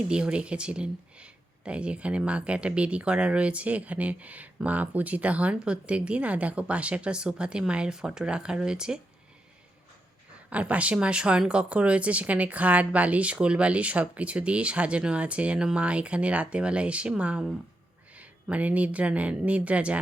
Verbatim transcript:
দেহ রেখেছিলেন। তাই যেখানে মাকে একটা বেদি করা রয়েছে, এখানে মা পূজিতা হন প্রত্যেক দিন। আর দেখো পাশে একটা সোফাতে মায়ের ফটো রাখা রয়েছে, আর পাশে মার শয়নকক্ষ রয়েছে, সেখানে খাট বালিশ কোল বালিশ সব কিছু দিয়েই সাজানো আছে, যেন মা এখানে রাতেরবেলা এসে মা মানে নিদ্রা নেন নিদ্রা যান।